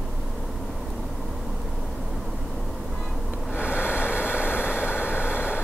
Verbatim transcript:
(no speech)